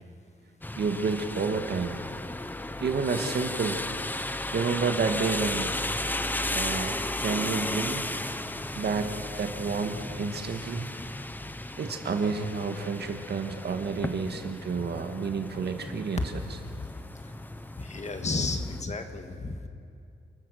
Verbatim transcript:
You build over time. Even a simple remember that day when uh, can you bring back that warmth instantly? It's amazing how friendship turns ordinary days into uh, meaningful experiences. Yes, exactly.